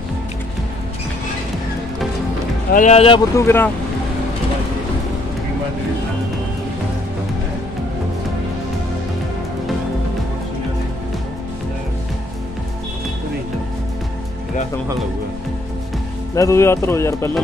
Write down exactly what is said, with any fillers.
आजा आजा पुत्तू गिरा ले तू भी हत्थ रो यार पहले